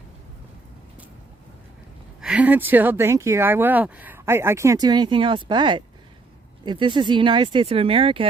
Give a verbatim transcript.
Chill, thank you. I will. I, I can't do anything else but. If this is the United States of America,